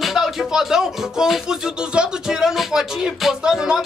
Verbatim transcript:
tal de fodão, com o fuzil dos outros, tirando fotinho e postando na